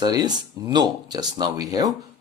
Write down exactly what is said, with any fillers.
Answer is no. Just now we have